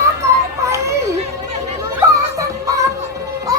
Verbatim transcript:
ต่อไป